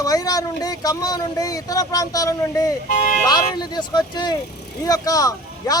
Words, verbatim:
వైరా నుండి ఖమ్మం నుండి ఇతర ప్రాంతాల నుండి లారీలు తీసుకొచ్చి ఈ యొక్క